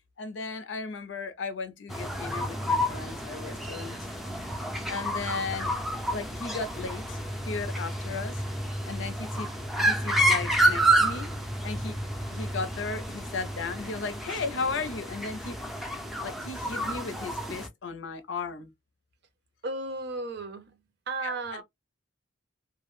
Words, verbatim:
And then I remember I went to get dinner with my friends. I was still in school. And then like he got late. He got after us. And then he sit he sits like next to me. And he he got there. He sat down. He was like, "Hey, how are you?" And then he like he hit me with his fist on my arm. Ooh. Um.